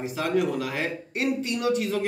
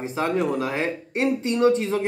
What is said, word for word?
पाकिस्तान में होना है, इन तीनों चीजों के